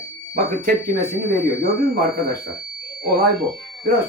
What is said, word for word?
bakın tepkimesini veriyor. Gördünüz mü arkadaşlar? Olay bu. Biraz